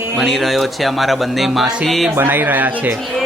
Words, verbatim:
બની રહ્યો છે. અમારા બંને માસી બનાવી રહ્યા છે.